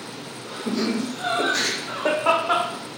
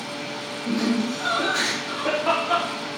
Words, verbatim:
(no speech)